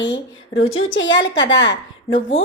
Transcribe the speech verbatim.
రుజువు చేయాలి కదా. నువ్వు